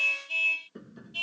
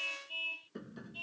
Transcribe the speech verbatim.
(no speech)